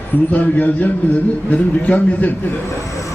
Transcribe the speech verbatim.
Sultan abi geleceğim mi dedi. Dedim dükkan bizim.